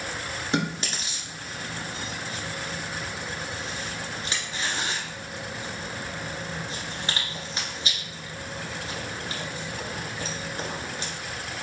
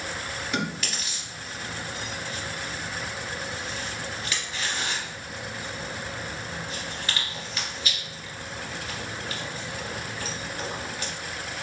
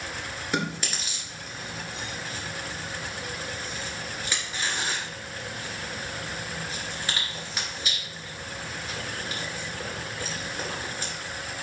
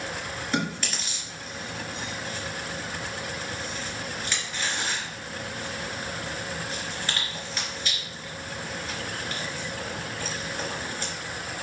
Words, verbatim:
(no speech)